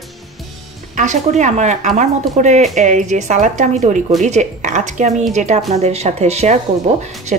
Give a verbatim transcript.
আশা করি আমার আমার মতো করে এই যে সালাদটা আমি তৈরি করি, যে আজকে আমি যেটা আপনাদের সাথে শেয়ার করব